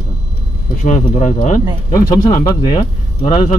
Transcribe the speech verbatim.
육십만 원 더 노란 선. 네. 여기 점수는 안 봐도 돼요. 노란 선